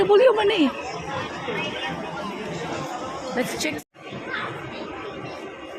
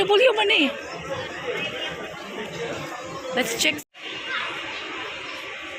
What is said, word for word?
Buluyor money. Let's check.